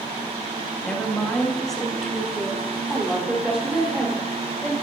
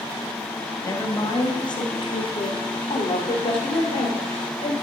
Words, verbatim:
Never mind, said the tree. I love it better than ever.